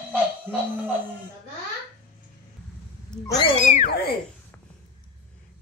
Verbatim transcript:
করে এরকম করে